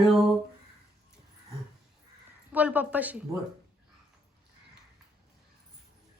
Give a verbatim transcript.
Hello बोल पप्पाशी बोल.